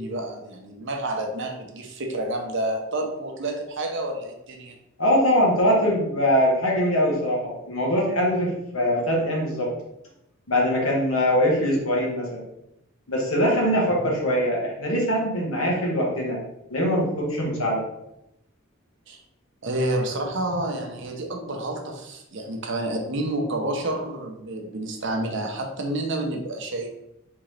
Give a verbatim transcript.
دي بقى يعني دماغ على دماغ بتجيب فكرة جامدة. طب وطلعت بحاجة ولا ايه الدنيا؟ اه طبعا طلعت ب- بحاجه جميله قوي الصراحه. الموضوع اتحل في في ثلاث ايام بالظبط، بعد ما كان واقف لي اسبوعين مثلا. بس ده خلاني افكر شويه، احنا ليه ساعات بنعافر لوحدنا؟ ليه ما بنطلبش المساعده؟ هي بصراحة يعني هي دي أكبر غلطة في يعني كبني آدمين وكبشر ب- بنستعملها، حتى إننا بنبقى شايفين